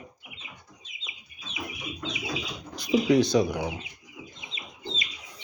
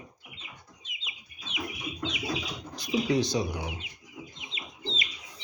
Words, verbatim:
сто пятьдесят грамм.